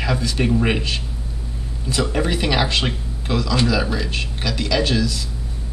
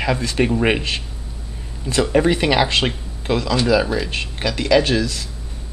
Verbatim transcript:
have this big ridge, and so everything actually goes under that ridge. You've got the edges